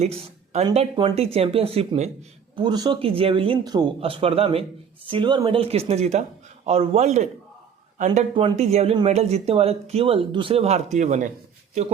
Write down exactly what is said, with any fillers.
Six under twenty championship में पुरुषों की जेवलिन थ्रो स्पर्धा में सिल्वर मेडल किसने जीता और world under twenty javelin medal जीतने वाले केवल दूसरे भारतीय बने। तो